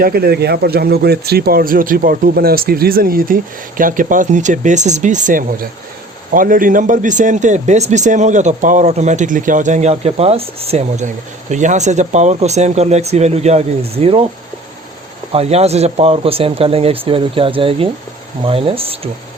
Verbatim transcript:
क्या कर लेते हैं यहाँ पर जो हम लोगों ने three power zero three power to बनाया, उसकी रीज़न ये थी कि आपके पास नीचे बेसिस भी सेम हो जाए। ऑलरेडी नंबर भी सेम थे, बेस भी सेम हो गया, तो पावर ऑटोमेटिकली क्या हो जाएंगे आपके पास, सेम हो जाएंगे। तो यहाँ से जब पावर को सेम कर लो एक्स की वैल्यू क्या आ गई, ज़ीरो, और यहाँ से जब पावर को सेम कर लेंगे एक्स की वैल्यू क्या आ जाएगी, माइनस टू।